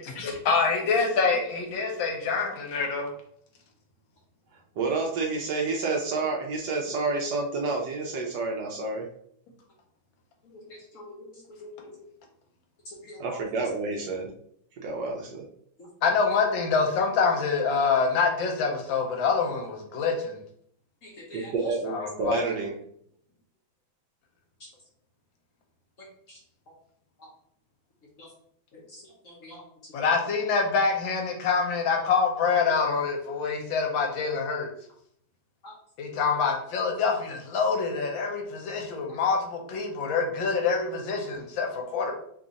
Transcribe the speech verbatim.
Oh, he did say he did say Jonathan there though. What else did he say? He said sorry. He said sorry something else. He didn't say sorry, not sorry. I forgot what he said. Forgot what Alex said. I know one thing though. Sometimes it, uh, not this episode, but the other one was glitching. The editing. But I seen that backhanded comment. I called Brad out on it for what he said about Jalen Hurts. He talking about Philadelphia is loaded at every position with multiple people. They're good at every position except for quarterback.